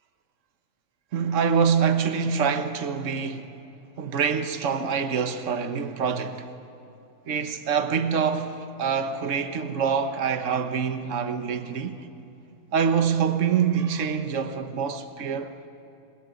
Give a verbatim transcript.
Mm, I was actually trying to be brainstorm ideas for a new project. It's a bit of a creative block I have been having lately. I was hoping the change of atmosphere